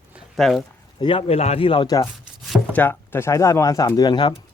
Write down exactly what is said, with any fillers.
แต่ระยะเวลาที่เราจะจะจะใช้ได้ประมาณสามเดือนครับ